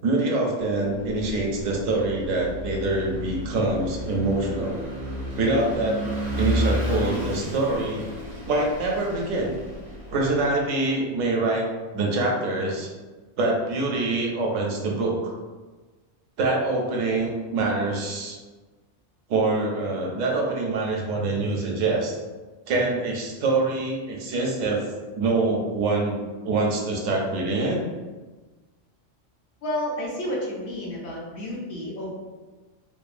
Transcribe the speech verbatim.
Beauty often initiates the story that later becomes emotional. Without that initial point, the story might never begin. Personality may write the chapters, but beauty opens the book. That opening matters more. Uh, that opening matters more than you suggest. Can a story exist if no one wants to start reading it? Well, I see what you mean about beauty